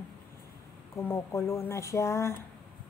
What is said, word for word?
Kumukulo na siya.